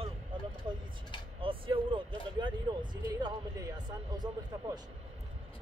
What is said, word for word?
الله بخواد چی آسیا او رو دبلیو ار ایرو زیر ایرو حامله اصلا اوزان بختپاش